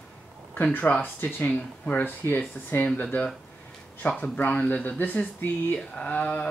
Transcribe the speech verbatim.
contrast stitching, whereas here it's the same leather, chocolate brown leather. This is the uh,